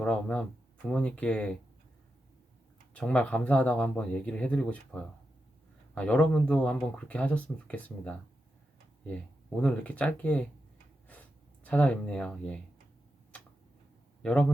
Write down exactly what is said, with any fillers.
돌아오면 부모님께 정말 감사하다고 한번 얘기를 해드리고 싶어요. 아, 여러분도 한번 그렇게 하셨으면 좋겠습니다. 예, 오늘 이렇게 짧게 찾아뵙네요. 예, 여러분